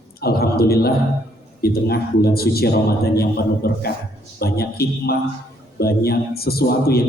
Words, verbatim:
Alhamdulillah, di tengah bulan suci Ramadan yang penuh berkah, banyak hikmah, banyak sesuatu yang